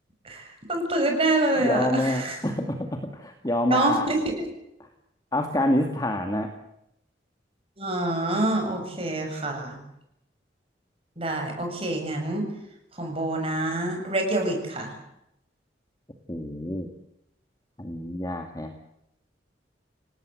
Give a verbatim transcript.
ต้องตื้นแน่เลยอ่ะยอมไหมยอมไหมอ่ะน้องอัฟกานิสถานนะอ๋อโอเคค่ะได้โอเคงั้นของโบนะเรเก a วิกค่ะโอ้โหอันนี้ยากแฮะ